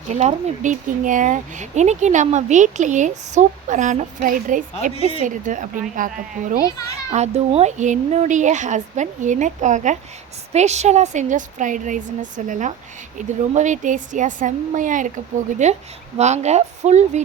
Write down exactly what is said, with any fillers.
எல்லாரும் எப்படி இருக்கீங்க? இன்றைக்கி நம்ம வீட்டிலையே சூப்பரான ஃப்ரைட் ரைஸ் எப்படி செய்கிறது அப்படின்னு பார்க்க போகிறோம். அதுவும் என்னுடைய ஹஸ்பண்ட் எனக்காக ஸ்பெஷலாக செஞ்ச ஃப்ரைட் ரைஸ்ன்னு சொல்லலாம். இது ரொம்பவே டேஸ்டியாக செம்மையாக இருக்க போகுது. வாங்க ஃபுல் வீ